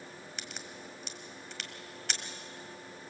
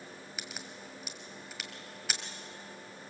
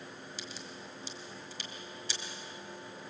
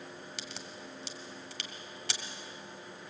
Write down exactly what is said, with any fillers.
(no speech)